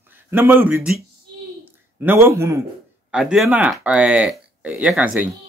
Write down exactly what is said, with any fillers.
na ma redi na wahunu ade na eh ye kan say